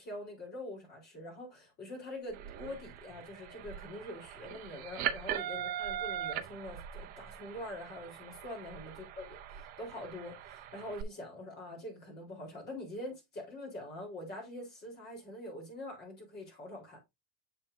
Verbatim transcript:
挑那个肉啥吃，然后我说他这个锅底呀、啊，就是这个肯定是有学问的，然后然后里边你看各种圆葱啊、大葱段啊，还有什么蒜呐、啊、什么，就都好多。然后我就想，我说啊，这个可能不好炒。但你今天讲这么讲完，我家这些食材全都有，我今天晚上就可以炒炒看。